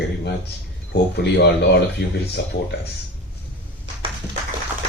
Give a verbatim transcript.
very much. Hopefully all, all of you will support us.